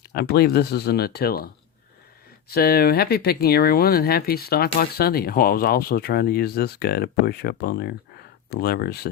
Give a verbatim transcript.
I believe this is an Attila. So, happy picking, everyone, and happy Stock Lock Sunday. Oh, I was also trying to use this guy to push up on there, the levers.